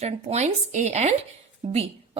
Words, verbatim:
different points A and B.